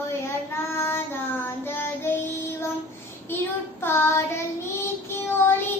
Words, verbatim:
நாதாந்த தெய்வம் இருட்பாடல் நீக்கி ஒளி